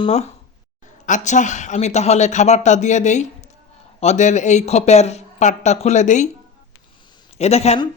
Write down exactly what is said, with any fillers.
আচ্ছা, আমি তাহলে খাবারটা দিয়ে দেই, ওদের এই খোপের পাটটা খুলে দেই। এ দেখেন